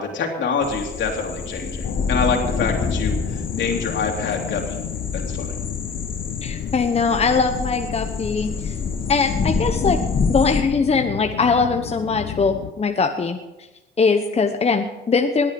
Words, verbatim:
The technology is definitely changing. And I like the fact that you named your iPad Guppy. That's funny. I know, I love my Guppy. And I guess like the only reason like I love him so much, well, my Guppy, is because again, been through